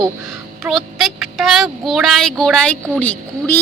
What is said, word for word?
প্রত্যেকটা গোড়ায় গোড়ায় কুড়ি কুড়ি